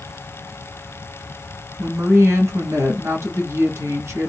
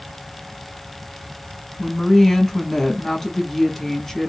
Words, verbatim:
When Marie Antoinette mounted the guillotine, she had